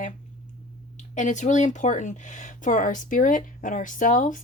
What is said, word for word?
And it's really important for our spirit and ourselves